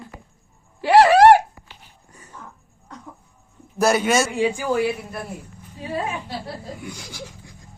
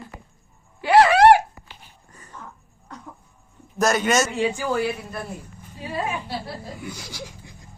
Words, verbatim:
దొరికిన ఏచి పోయే తింటుంది